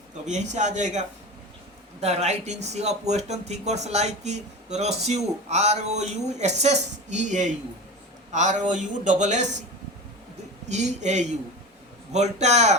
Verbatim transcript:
तो अब यहीं से आ जाएगा the right in C of western thinkers like रस्यू R O U S S E A you R O U double S E A you Voltaire